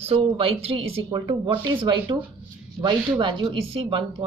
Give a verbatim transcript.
So y three is equal to, what is y two? y two value is see one point